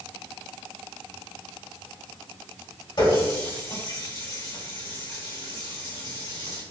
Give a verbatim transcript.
(no speech)